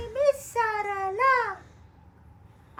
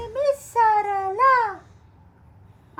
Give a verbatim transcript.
Miss Sarala.